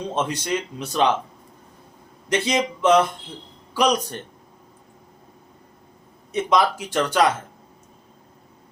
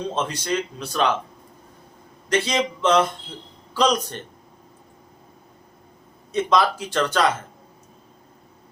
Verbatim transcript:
अभिषेक मिश्रा। देखिए, कल से एक बात की चर्चा है